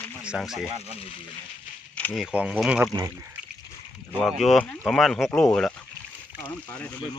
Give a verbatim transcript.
สร้างเสียนี่ของผมครับนี่บอกอยู่ประมาณหกโลละ